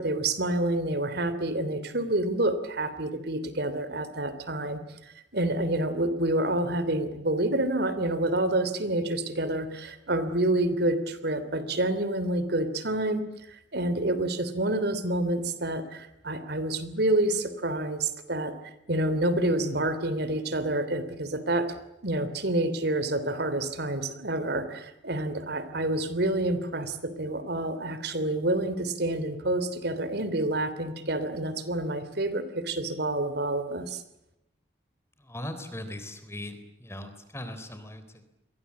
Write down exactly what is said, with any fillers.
They were smiling, they were happy, and they truly looked happy to be together at that time. And, uh, you know, we, we were all having, believe it or not, you know, with all those teenagers together, a really good trip, a genuinely good time. And it was just one of those moments that I, I was really surprised that, you know, nobody was barking at each other eh, because at that, you know, teenage years are the hardest times ever. And I, I was really impressed that they were all actually willing to stand and pose together and be laughing together. And that's one of my favorite pictures of all of all of us. Oh, that's really sweet. You know, it's kind of similar to